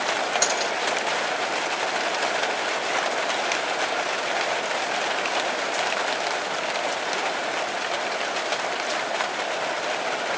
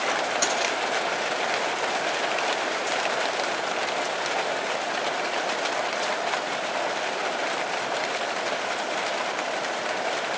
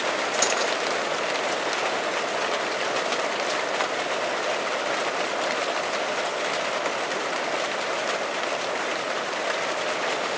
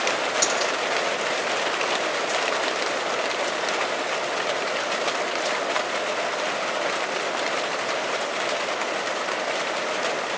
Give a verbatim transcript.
(no speech)